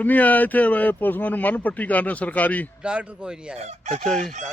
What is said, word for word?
नहीं आए थे पशुओं ਨੂੰ ਮਨ ਪੱਟੀ ਕਰਨ ਸਰਕਾਰੀ ਡਾਕਟਰ ਕੋਈ ਨਹੀਂ ਆਇਆ। ਅੱਛਾ ਜੀ।